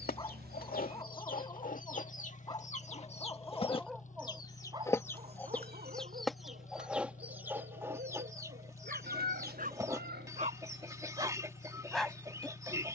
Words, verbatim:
(no speech)